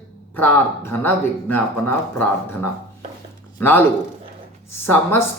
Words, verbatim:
ప్రార్థన, విజ్ఞాపన, ప్రార్థన. నాలుగు, సమస్త